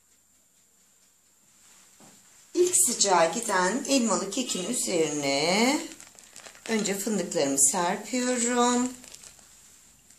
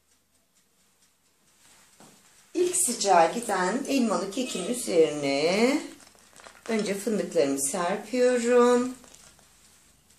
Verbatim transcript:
İlk sıcağa giden elmalı kekin üzerine önce fındıklarımı serpiyorum.